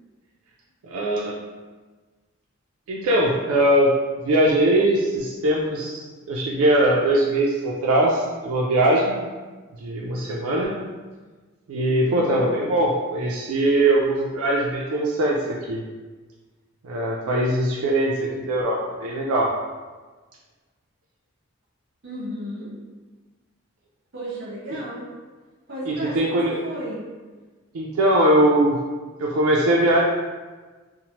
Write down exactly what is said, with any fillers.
Ah, então, ah, viajei esses tempos. Eu cheguei há dois meses atrás de uma viagem de uma semana e, pô, tava bem bom. Conheci alguns lugares bem interessantes aqui, ah, países diferentes aqui da Europa, bem legal. E, e tu tem curi... Então, eu, eu comecei a viagem.